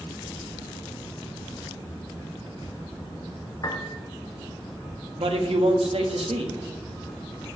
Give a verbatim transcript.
But if you won't stay to speak,